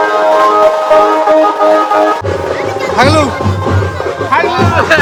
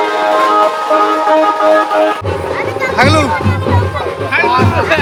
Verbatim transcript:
Hello.